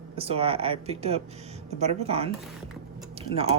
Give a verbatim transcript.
So I, I picked up the butter pecan. Now